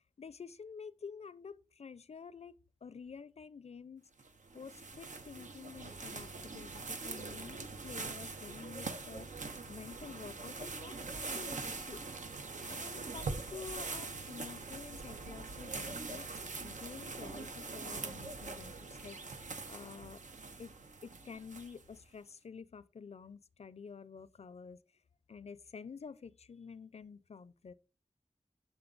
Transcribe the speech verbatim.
Decision making under pressure, like real time games, force quick thinking and adaptability, and leave players dealing with the mental workload but not strategic. That's uh, an emotional and psychological dependent activity also providing benefits like uh, it it can be a stress relief after long study or work hours, and a sense of achievement and progress.